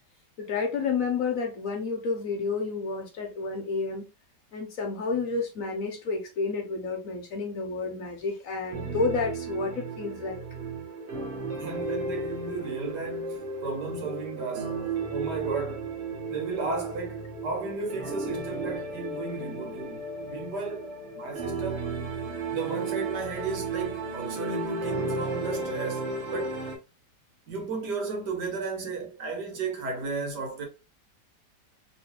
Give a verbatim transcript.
You try to remember that one YouTube video you watched at one a m and somehow you just managed to explain it without mentioning the word magic, and though that's what it feels like. And when they give you real time problem solving tasks, oh my god, they will ask like, how will you fix a system that keep doing rebooting? Meanwhile, my system, the one side my head is like also rebooting from the stress. But you put yourself together and say, I will check hardware, software.